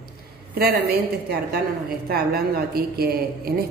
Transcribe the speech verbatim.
Claramente este arcano nos está hablando aquí que en este